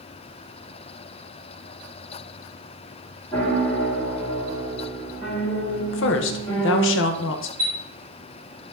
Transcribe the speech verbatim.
First, thou shalt not